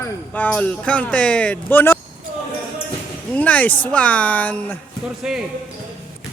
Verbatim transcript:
Foul counted. Bono. Nice one.